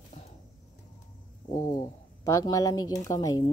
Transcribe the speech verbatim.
Oh, pag malamig yung kamay mo,